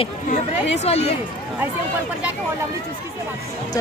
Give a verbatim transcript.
face वाली है, ऐसे ऊपर ऊपर जाके वो लवली चुस्की से बात